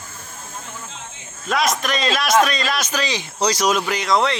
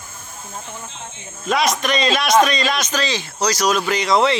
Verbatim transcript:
Last three, last three, last three. Uy, solo break away.